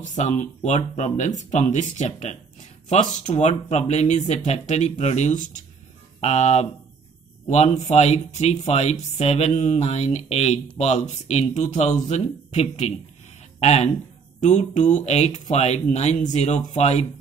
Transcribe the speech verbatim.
some word problems from this chapter. First word problem is a factory produced uh, one five three five seven nine eight bulbs in two thousand fifteen and two two eight five nine zero five